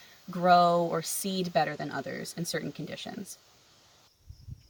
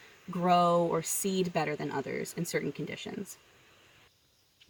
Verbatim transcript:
grow or seed better than others in certain conditions.